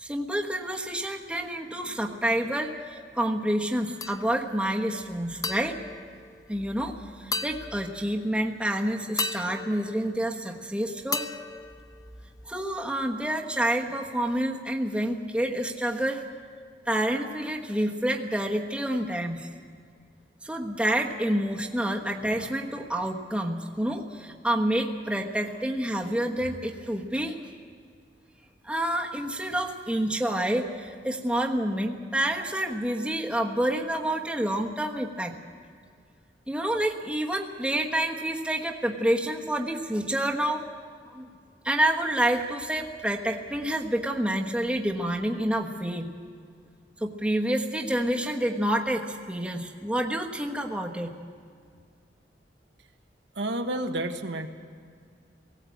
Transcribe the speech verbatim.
Simple conversation turn into subtitle compressions about milestones, right? And you know, like achievement parents start measuring their success through so uh, their child performance, and when kids struggle, parents feel it reflect directly on them. So that emotional attachment to outcomes, you know, uh, make protecting heavier than it to be. Uh, instead of enjoy a small moment, parents are busy uh, worrying about a long-term impact. You know, like even playtime feels like a preparation for the future now. And I would like to say protecting has become mentally demanding in a way. So previously generation did not experience. What do you think about it? Uh, well, that's met